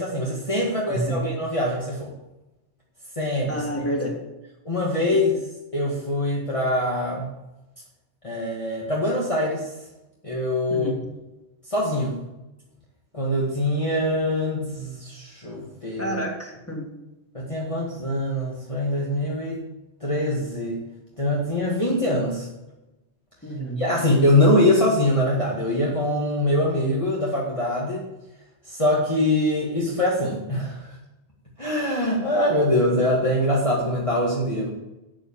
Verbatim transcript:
Assim, você sempre vai conhecer alguém numa viagem que você for. Sempre. Ah, é verdade. Uma vez eu fui pra, é, pra Buenos Aires, eu uhum. sozinho. Quando eu tinha. Deixa eu ver. Caraca. Eu tinha quantos anos? Foi em dois mil e treze. Então eu tinha vinte anos. Uhum. E assim, eu não ia sozinho, na verdade. Eu ia com o meu amigo da faculdade. Só que isso foi assim. Ai meu Deus, é até engraçado comentar hoje em dia.